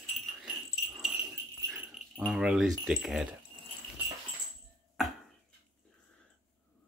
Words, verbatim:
R L is dickhead.